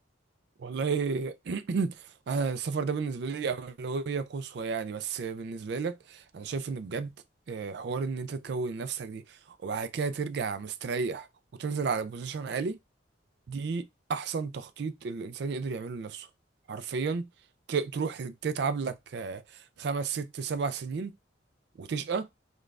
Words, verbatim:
والله انا السفر ده بالنسبه لي اولويه قصوى يعني. بس بالنسبه لك انا شايف ان بجد آه، حوار ان انت تكون نفسك دي وبعد كده ترجع مستريح وتنزل على بوزيشن عالي، دي احسن تخطيط الانسان يقدر يعمله لنفسه حرفيا. ت- تروح تتعب لك آه، خمس ست سبع سنين وتشقى،